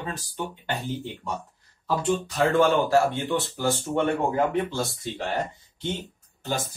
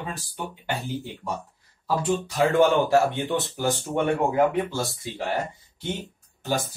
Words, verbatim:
Friends तो पहली एक बात। अब जो थर्ड वाला होता है, अब ये तो प्लस टू वाले का हो गया, अब ये प्लस थ्री का है कि प्लस